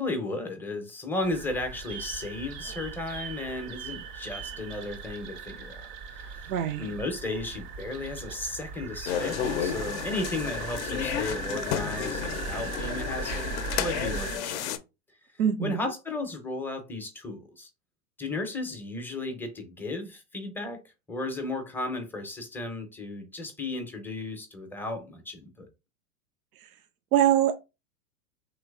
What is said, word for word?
Probably would, as long as it actually saves her time and isn't just another thing to figure out. Right. And most days she barely has a second to Yeah, spare, totally. so anything that helps her stay organized without being a hassle would be worth it. When Mhm. hospitals roll out these tools, do nurses usually get to give feedback, or is it more common for a system to just be introduced without much input? Well,